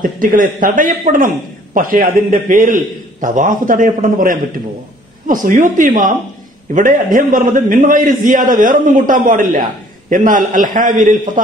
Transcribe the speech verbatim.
തെറ്റുകളെ തടയപ്പെടണം. പക്ഷെ അതിന്റെ പേരിൽ തവാഫ് തടയപ്പെടണം എന്ന് പറയാൻ പറ്റുമോ? അപ്പൊ സുയൂത്തി ഇമാം ഇവിടെ അദ്ദേഹം പറഞ്ഞത് മിൻ ഗൈരി സിയാദ, വേറൊന്നും കൂട്ടാൻ പാടില്ല. എന്നാൽ അൽ ഹാവിലിൽ